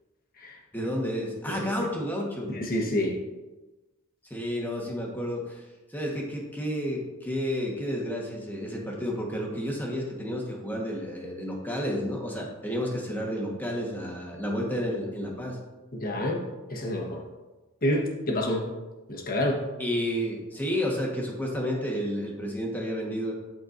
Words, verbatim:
¿De dónde es? Ah, Gaucho, Gaucho. Sí, sí. Sí, no, sí me acuerdo. ¿Sabes qué, qué, qué, qué, qué desgracia ese, ese partido? Porque lo que yo sabía es que teníamos que jugar de, eh, de locales, ¿no? O sea, teníamos que cerrar de locales la, la vuelta en, el- en La Paz. Ya, esa no me acuerdo. Pero, ¿qué pasó? Nos cagaron. Y sí, o sea, que supuestamente el, el presidente había vendido.